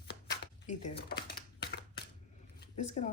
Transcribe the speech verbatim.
Either. Let's get off.